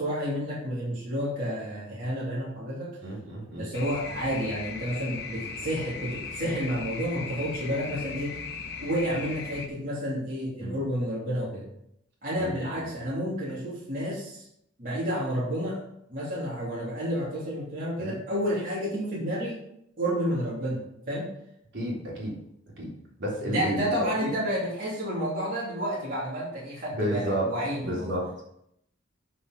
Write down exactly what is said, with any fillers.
بصراحة منك مش اللي هو كإهانة بينه وحضرتك، إمم، إمم، إمم. بس هو عادي يعني أنت مثلًا بتتسحل كنت بتتسحل مع الموضوع ما بتاخدش بالك مثلًا إيه، وقع منك حتة مثلًا إيه، إمم. القرب من ربنا وكده. أنا حلو. بالعكس أنا ممكن أشوف ناس بعيدة عن ربنا مثلًا ع وأنا باقلِّب على التواصل الاجتماعي وكده، إمم. أول حاجة تيجي في دماغي قُربي من ربنا، فاهم؟ أكيد، أكيد، أكيد. بس ال ده ال ده طبعًا أنت التقريب ب بتحس بالموضوع ده دلوقتي بعد ما أنت إيه، خدت بالك بالضبط، ووعيت بالضبط. بالضبط.